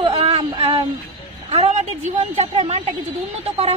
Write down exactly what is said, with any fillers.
আর আমাদের জীবনযাত্রার মানটাকে যদি উন্নত করা